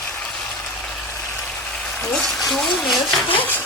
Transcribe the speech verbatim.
Next, two next